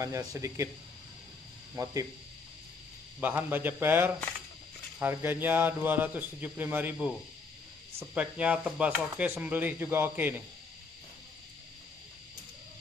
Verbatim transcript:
hanya sedikit motif. Bahan baja per, harganya dua ratus tujuh puluh lima ribu. Speknya tebas oke, sembelih juga oke nih.